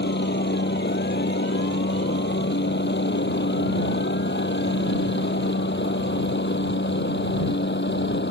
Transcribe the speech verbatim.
(no speech)